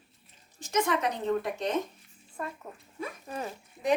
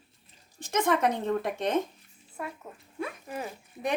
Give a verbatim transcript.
ಇಷ್ಟ ಸಾಕಾ ನಿಂಗೆ ಊಟಕ್ಕೆ? ಸಾಕು. ಹ್ಞೂ